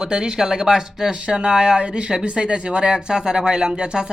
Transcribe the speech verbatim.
তো রিক্সা লাগে bus station আয়া রিক্সা বিছাইতেছি, পরে এক চাচারে পাইলাম যে চাচা